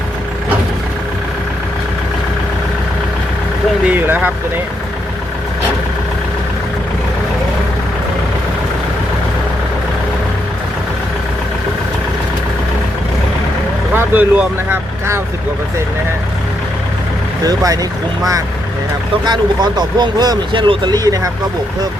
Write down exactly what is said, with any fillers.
เครื่องดีอยู่แล้วครับตัวนี้สภาพโดยรวมนะครับเก้าสิบกว่าเปอร์เซ็นต์นะฮะซื้อไปนี่คุ้มมากนะครับต้องการอุปกรณ์ต่อพ่วงเพิ่มอย่างเช่นโรตารี่นะครับก็บวกเพิ่ม